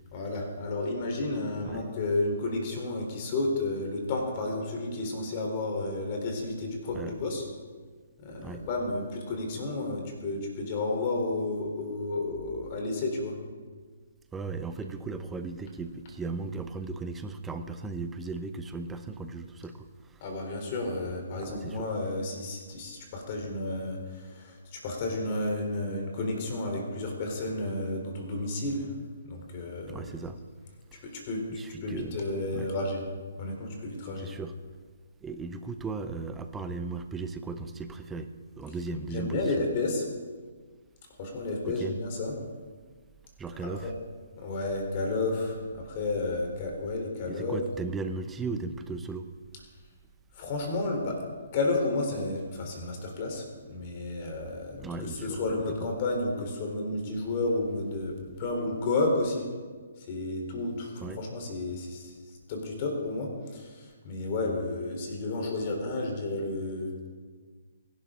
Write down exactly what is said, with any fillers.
Voilà. Alors imagine un Ouais. manque, euh, une connexion euh, qui saute, euh, le tank par exemple, celui qui est censé avoir euh, l'agressivité du, pro- du Ouais. boss, euh, Ouais. bam, euh, plus de connexion, euh, tu peux, tu peux dire au revoir au, au- à l'essai, tu vois. Ouais, ouais. Et en fait, du coup, la probabilité qu'il y ait, qu'il y ait un manque, un problème de connexion sur quarante personnes est plus élevée que sur une personne quand tu joues tout seul, quoi. Ah bah bien sûr, euh, par Ah, exemple c'est sûr. moi, euh, si, si tu si tu partages une, euh, si tu partages une, une- une connexion avec plusieurs personnes euh, dans ton domicile, donc euh, Ouais, c'est ça. tu peux, tu peux, Il tu suffit peux que. vite euh, Ouais, rager. Honnêtement, tu peux vite rager. c'est sûr. Et, et du coup, toi, euh, à part les MMORPG, c'est quoi ton style préféré? En deuxième, deuxième J'aime bien les position. F P S. Franchement, les Ok. F P S, j'aime bien ça. Genre Call of. Après, ouais, Call of. Après, euh, Ca- ouais, les Et Call c'est quoi? of. T'aimes bien le multi ou t'aimes plutôt le solo? Franchement, le- bah, Call of pour moi, c'est enfin, c'est une masterclass. Mais euh, Ouais, que c'est ce sûr, soit je le suis mode d'accord. campagne ou que ce soit le mode multijoueur ou le mode euh, peu ou le coop aussi, c'est tout, tout- enfin, Ouais. franchement, c'est c'est- c'est top du top pour moi. Mais ouais, le- si je devais en choisir un, je dirais le,